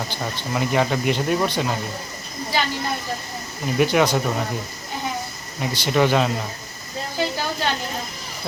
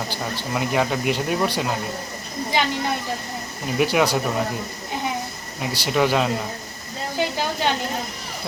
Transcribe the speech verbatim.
আচ্ছা আচ্ছা, মানে কি আরটা বিয়ে শাদী করছে নাকি? জানি না ওইটা। মানে বেঁচে আছে তো নাকি? হ্যাঁ। নাকি সেটাও জানেন না? সেটাও জানি না।